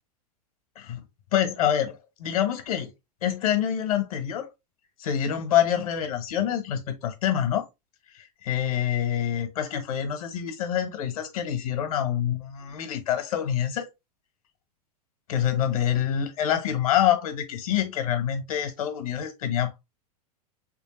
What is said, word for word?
Pues, a ver, digamos que este año y el anterior se dieron varias revelaciones respecto al tema, ¿no? Eh, pues que fue, no sé si viste esas entrevistas que le hicieron a un militar estadounidense, que es en donde él, él afirmaba, pues, de que sí, que realmente Estados Unidos tenía